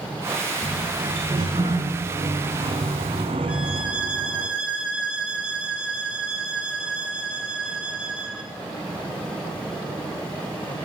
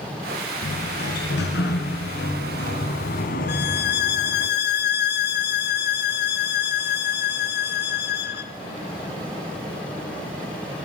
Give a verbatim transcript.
(no speech)